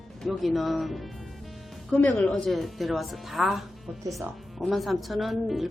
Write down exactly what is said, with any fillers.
여기는 금액을 어제 데려와서 다 보태서 오만 삼천 원